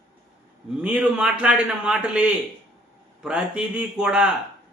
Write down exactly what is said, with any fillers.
మీరు మాట్లాడిన మాటలే ప్రతిదీ కూడా